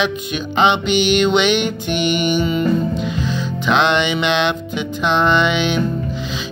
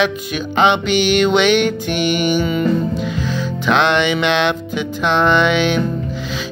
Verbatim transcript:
I'll be waiting time after time.